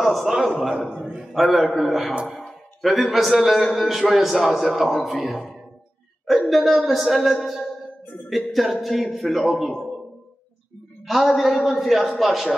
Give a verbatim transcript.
صعبة على كل حال. فهذه المسألة شوية ساعات يقعون فيها. عندنا مسألة الترتيب في العضو، هذه أيضا في أخطاء شائعة.